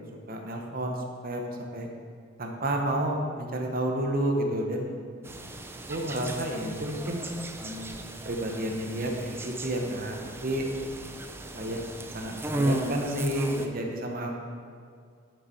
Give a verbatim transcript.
suka nelpon supaya sampai tanpa mau mencari tahu dulu gitu dan aku ngerasa ya itu mungkin, eee, kepribadiannya dia kayak gitu ya Kak, tapi kayak sangat menyedihkan sih terjadi sama